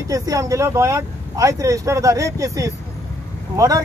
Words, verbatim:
केसी आमगेल्यो गोंयांत आयज रेजिस्टर जाता रेप केसीस मर्डर